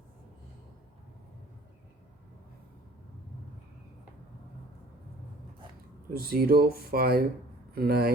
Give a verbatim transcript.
zero five nine